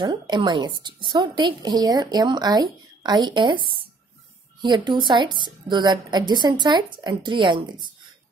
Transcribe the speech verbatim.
M I S T. So take here M I I S, here two sides, those are adjacent sides and three angles.